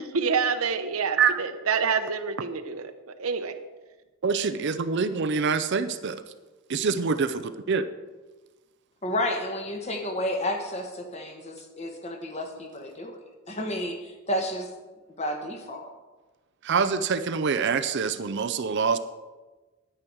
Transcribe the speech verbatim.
Yeah, they, yeah, they did. That has everything to do with it. But anyway. Abortion isn't legal in the United States, though. It's just more difficult to get. Right, and when you take away access to things, it's, it's going to be less people to do it. I mean, that's just by default. How is it taking away access when most of the laws